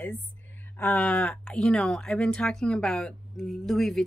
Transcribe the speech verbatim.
is, uh, you know, I've been talking about Louis Vuitton.